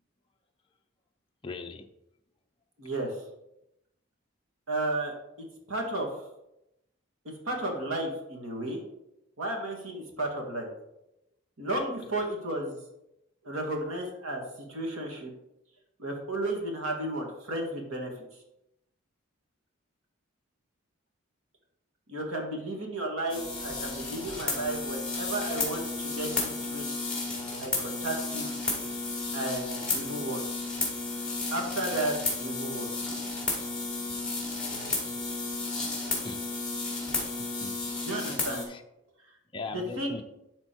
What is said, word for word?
Yes, uh, it's part of it's part of life in a way. Why am I saying it's part of life? Long before it was recognized as situationship, we have always been having what friends with benefits. You can be living your life, I can be living my life. Whenever I want to get into it, I contact you and we move on. After that, we move on. Do you understand? Yeah, I'm The listening. thing